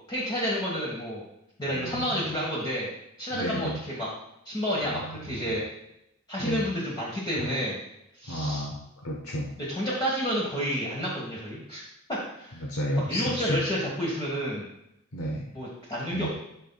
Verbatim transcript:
페이트 해야 되는 거는 뭐 내가 이거 삼만 원에 구매한 건데 친화적인 거 어떻게 막 십만 원이야 막 그렇게 이제 하시는 분들 좀 많기 때문에 아 그렇죠. 근데 정작 따지면 거의 안 났거든요 저희. 맞아요. 막 일곱 시간 열 시간 잡고 있으면은 네. 뭐 남는 게 없.